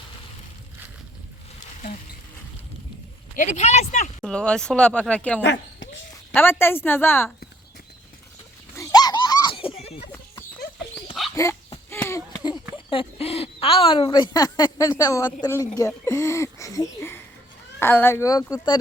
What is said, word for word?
এটি ফেলাইস না ওই সোলা পাকড়া কেমন আবার তাইস না যা আমার উপরে মত লিখা আল্লাহ গো কুত্তা